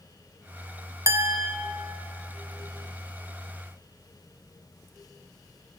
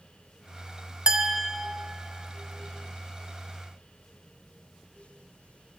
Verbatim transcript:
(no speech)